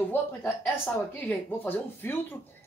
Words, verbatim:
Eu vou aplicar essa água aqui, gente, vou fazer um filtro